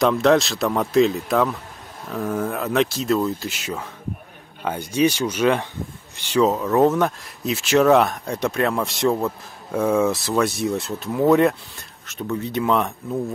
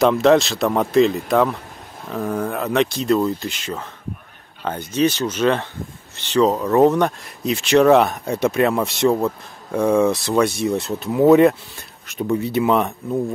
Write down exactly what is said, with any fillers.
там дальше там отели, там э, накидывают еще. А здесь уже все ровно. И вчера это прямо все вот э, свозилось вот в море, чтобы, видимо, ну